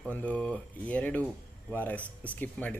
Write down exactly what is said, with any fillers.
ಒಂದು ಎರಡು ವಾರ ಸ್ಕಿಪ್ ಮಾಡಿ